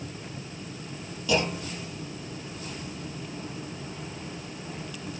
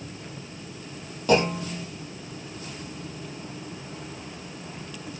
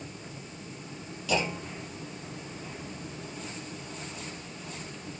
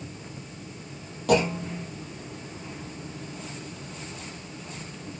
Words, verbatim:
(no speech)